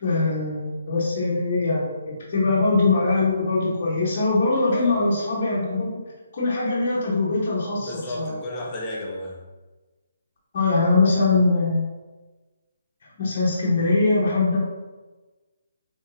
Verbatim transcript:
آآ بس يعني بتبقى برضه مع أهلي برضه كويسة، وبرضه أكيد مع الأصحاب يعني كل كل حاجة ليها تجربتها الخاصة بالظبط، بصراحة. كل واحدة ليها جوها. آه يعني أنا مثلًا مثلًا إسكندرية باحب